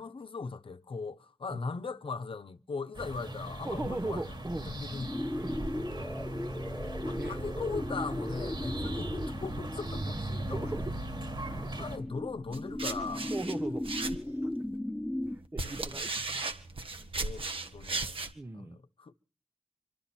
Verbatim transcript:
この秘密道具だって、こう、あ何百個もあるはずなのに、こう、いざ言われたら、あ、これ、タケコプターもね、別に、他にドローン飛んでるから、そうそうそうそう。いらない。えーっとね、なんだろう。